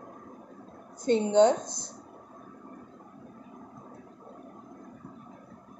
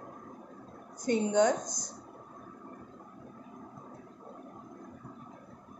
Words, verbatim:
fingers,